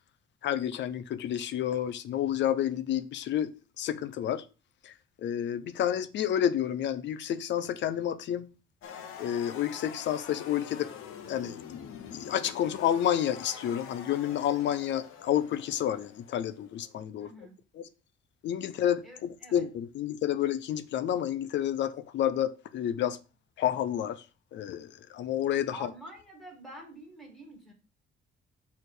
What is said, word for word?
Her geçen gün kötüleşiyor, işte ne olacağı belli değil, bir sürü sıkıntı var. Ee, bir tanesi, bir öyle diyorum yani, bir yüksek lisansa kendimi atayım. Ee, o yüksek lisansta işte o ülkede, yani açık konuşayım, Almanya istiyorum. Hani gönlümde Almanya, Avrupa ülkesi var yani, İtalya'da olur, İspanya'da olur. İngiltere çok istemiyorum. İngiltere böyle ikinci planda, ama İngiltere'de zaten okullarda e, biraz pahalılar. E, ama oraya daha... Almanya'da ben bilmediğim için